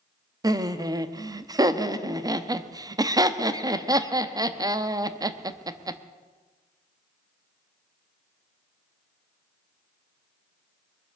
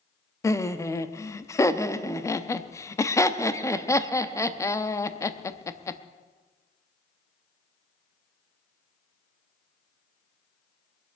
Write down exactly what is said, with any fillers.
(no speech)